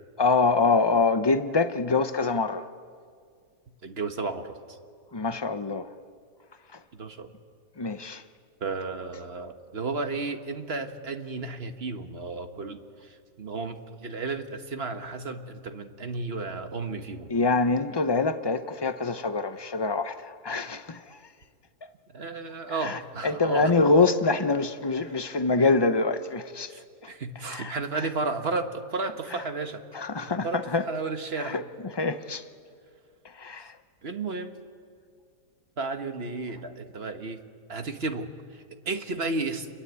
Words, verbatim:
اه اه اه جدك اتجوز كذا مرة. اتجوز سبع مرات. ما شاء الله. ده شهر. ماشي. ف اللي هو بقى ايه، انت في انهي ناحيه فيهم؟ اه كل ما هو العيله متقسمه على حسب انت من انهي ام فيهم. يعني انتوا العيلة بتاعتكم فيها كذا شجرة مش شجرة واحدة. اه اه انت من انهي آه. غصن؟ احنا مش مش مش في المجال ده دلوقتي. ماشي. احنا في انهي فرع فرع فرع التفاح يا باشا، فرع التفاح على اول الشارع. ماشي. المهم، فقعد يقول لي ايه، لا انت بقى ايه هتكتبه، اكتب اي اسم.